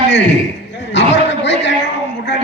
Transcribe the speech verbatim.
அவர்கிட்ட போய் கேட்டோம் முட்டாடி